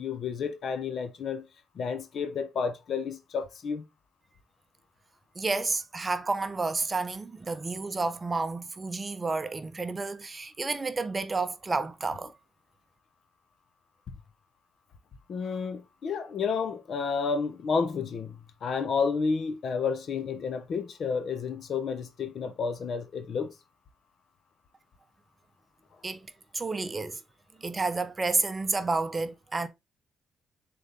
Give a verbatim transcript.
you visit any natural landscape that particularly strikes you? Yes, Hakon was stunning. The views of Mount Fuji were incredible, even with a bit of cloud cover. Mm, yeah, you know, um, Mount Fuji. I'm only ever seen it in a picture. Isn't so majestic in a person as it looks. It truly is. It has a presence about it, and